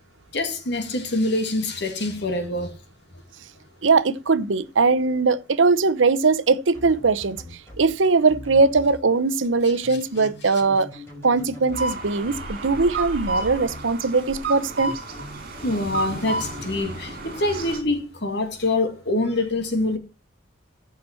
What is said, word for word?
Just nested simulation stretching forever. Yeah, it could be. And it also raises ethical questions. If we ever create our own simulations with uh, consequences beings, do we have moral responsibilities towards them? Wow, that's deep. It's like we'd be caught to our own little simulation.